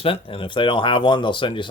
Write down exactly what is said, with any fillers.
and if they don't have one, they'll send you